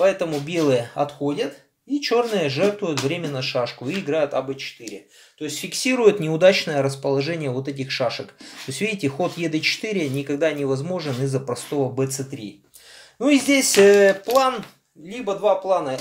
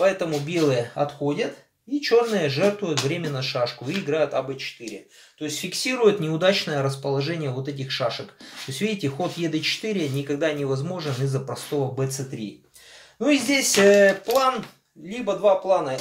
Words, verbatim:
Поэтому белые отходят, и черные жертвуют временно шашку и играют а бэ четыре. То есть фиксирует неудачное расположение вот этих шашек. То есть видите, ход е дэ четыре никогда невозможен из-за простого бэ цэ три. Ну и здесь э, план, либо два плана.